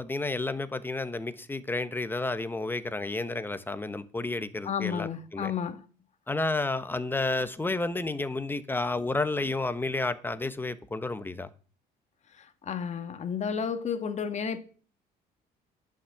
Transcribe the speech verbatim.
பார்த்தீங்கன்னா, எல்லாமே பார்த்தீங்கன்னா, இந்த மிக்ஸி, கிரைண்டர் இத தான் அதிகமா உபயோகிக்கிறாங்க. இயந்திரங்கள சார்ந்து இந்த பொடி அடிக்கிறதுக்கு ஆமாங்க. எல்லாத்துக்குமே. ஆமா. ஆனா, அந்த சுவை வந்து நீங்க முந்தி க உரல்லயும், அம்மிலயும் ஆட்டுன அதே சுவைய இப்ப கொண்டு வர முடியுதா? ஆ அந்த அளவுக்கு கொண்டு வர ஏன்னா